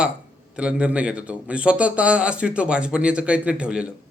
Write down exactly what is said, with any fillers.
त्याला निर्णय घेत होतो. म्हणजे स्वतः अस्तित्व भाजपने याचं काहीच नाही ठेवलेलं.